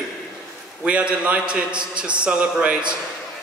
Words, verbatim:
We are delighted to celebrate